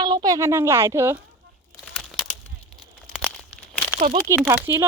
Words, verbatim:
ลงไปหันทางหลายเธอคอยบ่กินผักชี